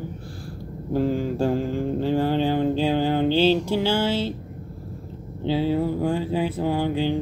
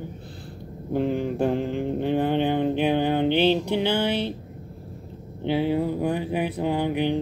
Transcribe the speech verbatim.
Boom, boom, tonight.